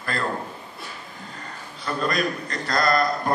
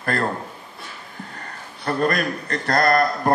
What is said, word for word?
היום. חברים, את ה...